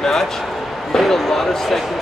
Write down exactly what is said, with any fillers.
match. We did a lot of second